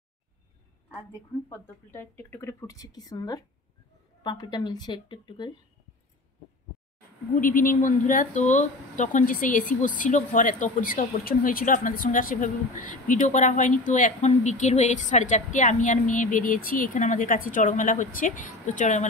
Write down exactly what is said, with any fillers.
আর দেখুন পদ্ম ফুলটা একটু একটু করে ফুটছে, কি সুন্দর পাপড়িটা মিলছে একটু একটু করে। গুড ইভিনিং বন্ধুরা। তো তখন যে সেই এসি বসছিল, ঘর এত পরিষ্কার পরিচ্ছন্ন হয়েছিল, আপনাদের সঙ্গে আর সেভাবে ভিডিও করা হয়নি। তো এখন বিকেল হয়ে গেছে সাড়ে চারটে, আমি আর মেয়ে বেরিয়েছি। এখানে আমাদের কাছে চড়ক মেলা হচ্ছে, তো চড়ক মেলা